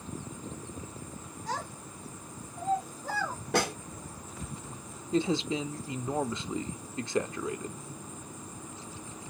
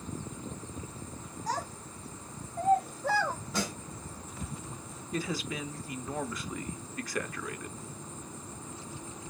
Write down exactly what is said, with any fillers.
It has been enormously exaggerated.